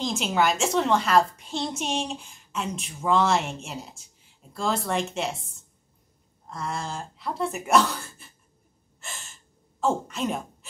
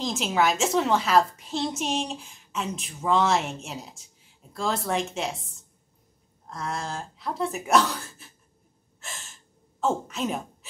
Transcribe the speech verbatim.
painting rhyme. This one will have painting and drawing in it. It goes like this. Uh, how does it go? Oh, I know.